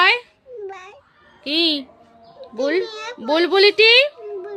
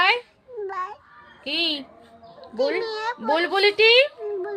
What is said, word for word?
কি বুলবুলিটি